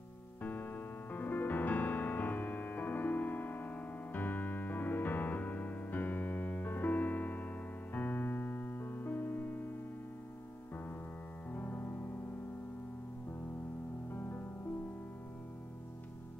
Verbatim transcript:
(no speech)